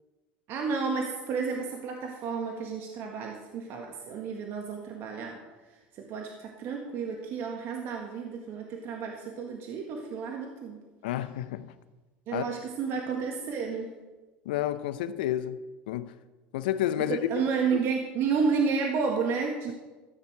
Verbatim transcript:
Ah, não, mas, por exemplo, essa plataforma que a gente trabalha, você me fala assim: Olivia, nós vamos trabalhar. Você pode ficar tranquilo aqui, ó, o resto da vida, que não vai ter trabalho pra você todo dia, meu filho, larga tudo. Ah, É ah, lógico que isso não vai acontecer, não, com certeza. Com, com certeza, mas eu né? digo, Não é ninguém, nenhum, ninguém é bobo, né?